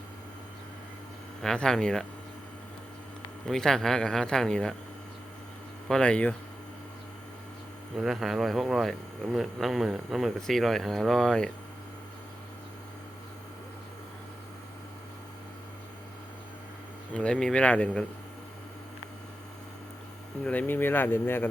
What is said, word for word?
หาทางนี้ละมีทางหากับหาทางนี้ละเพราะอะไรอยู่มันละหาร้อยหกร้อยมือนั่งมือนั่งมือกับสี่ร้อยหาร้อยอะไรมีเวลาเรียนกันอะไรมีเวลาเรียนเนี่ยกัน